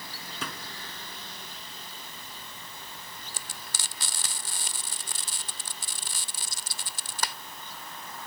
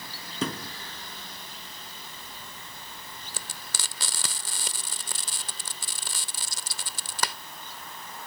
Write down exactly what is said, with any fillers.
(no speech)